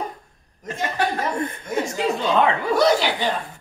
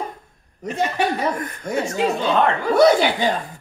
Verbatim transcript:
It seems a little hard.